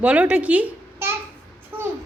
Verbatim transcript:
বলো ওটা কি?